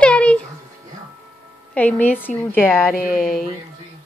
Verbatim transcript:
Daddy. I miss you, Daddy.